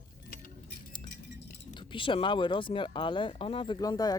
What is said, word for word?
Tu pisze mały rozmiar, ale ona wygląda jak